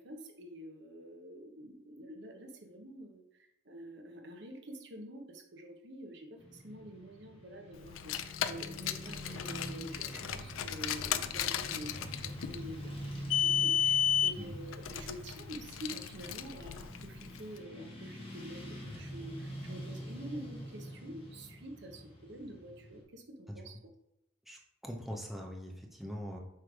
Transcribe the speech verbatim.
Et heu, là là, c'est vraiment, heu, un un réel questionnement parce qu'aujourd'hui, heu, j'ai pas forcément les moyens, voilà, d'avoir, heu, une et heu, et je me dis aussi, bah, finalement, à à profiter, heu, d'en profiter de l'aide. Je je me pose énormément de questions suite à ce problème de voiture. Qu'est-ce que tu en Ah, du penses, coup, toi? je comprends ça, oui, effectivement,